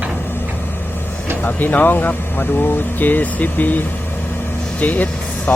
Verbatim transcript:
พี่น้องครับมาดู เจ ซี บี เจ เอส